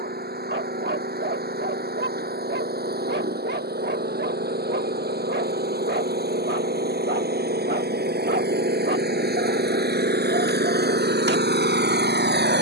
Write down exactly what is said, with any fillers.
(no speech)